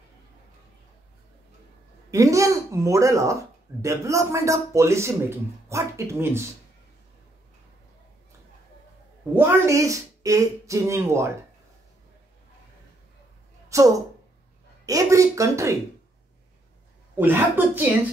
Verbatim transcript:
Indian model of development of policy making, what it means? World is a changing world. So every country will have to change